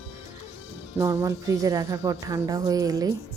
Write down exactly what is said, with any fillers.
normal ফ্রিজে রাখার পর ঠান্ডা হয়ে এলেই